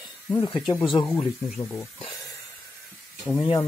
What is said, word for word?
Ну или хотя бы загуглить нужно было. У меня